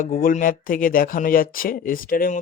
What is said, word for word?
Google map থেকে দেখানো যাচ্ছে স্টারের মতো।